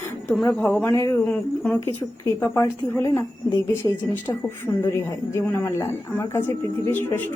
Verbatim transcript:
তোমরা ভগবানের কোনো কিছু কৃপা প্রার্থী হলে না, দেখবে সেই জিনিসটা খুব সুন্দরই হয়। যেমন আমার লাল আমার কাছে পৃথিবীর শ্রেষ্ঠ